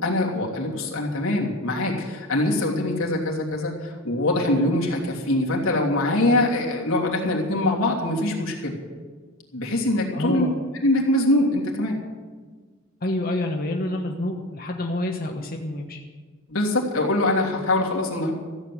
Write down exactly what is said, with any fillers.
أنا و قال لي: "بُص أنا تمام معاك، أنا لسه قدّامي كذا، كذا، كذا، وواضح إن اليوم مش هيكفّيني، فأنت لو معايا آآ نقعد إحنا الاتنين مع بعض ما فيش مشكلة." بحيث إنّك تدرك آه. كمان إنّك مزنوق أنت كمان. أيوه، أيوه، أنا أبيّن له إن أنا مزنوق لحد ما هو يزهق ويسيبني ويمشي. بالضبط، أقول له: "أنا هاحاول أخلّص النهارده."